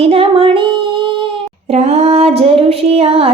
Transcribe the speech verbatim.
ದಿನಮಣಿ ರಾಜ ಋಷಿಯ